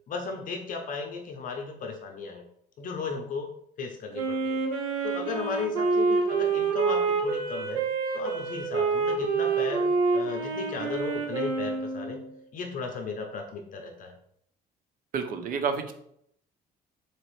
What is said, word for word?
बस हम देख क्या पाएँगे कि हमारी जो परेशानियाँ हैं, जो रोज़ हमको फेस करनी पड़ती है। तो अगर हमारे हिसाब से कि अगर इनकम आपकी थोड़ी कम है, तो आप उसी हिसाब से मतलब जितना पैर अ, जितनी चादर हो उतने ही पैर पसारें, ये थोड़ा-सा मेरा प्राथमिकता रहता है। बिल्कुल, देखिए काफ़ी